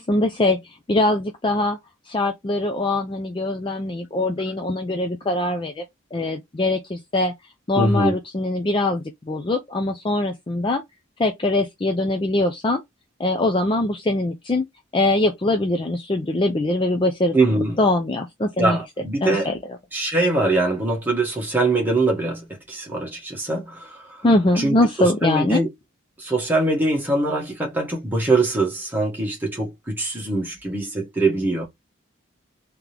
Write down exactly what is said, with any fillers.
Aslında şey, birazcık daha şartları o an, hani, gözlemleyip orada yine ona göre bir karar verip, eee, gerekirse Hı normal hı. rutinini birazcık bozup ama sonrasında tekrar eskiye dönebiliyorsan, eee, o zaman bu senin için, eee, yapılabilir, hani, sürdürülebilir ve bir Hı hı. başarısızlık da olmuyor aslında senin Ya, bir hissettiğin de şeyler oluyor. şey var, yani, bu noktada sosyal medyanın da biraz etkisi var açıkçası. Hı hı. Çünkü Nasıl sosyal yani? medyayı sosyal medya insanları hakikaten çok başarısız, sanki, işte, çok güçsüzmüş gibi hissettirebiliyor.